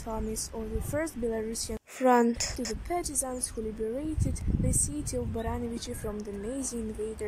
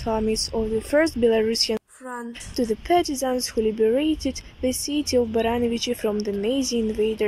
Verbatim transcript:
armies of the First Belarusian Front to the partisans who liberated the city of Baranovичи from the Nazi invaders.